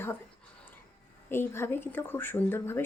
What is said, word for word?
হবে। এইভাবে কিন্তু খুব সুন্দরভাবে